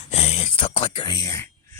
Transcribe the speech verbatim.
Hey, it's the clicker here.